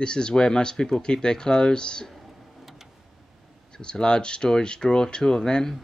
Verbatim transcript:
This is where most people keep their clothes. So it's a large storage drawer, two of them.